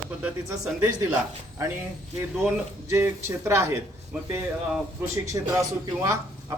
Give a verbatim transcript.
पद्धतीचा संदेश दिला आणि हे दोन जे क्षेत्र आहेत, मग ते कृषी क्षेत्र असो किंवा